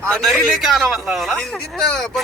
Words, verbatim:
दही लेके आना म्हणला मला हिंदीत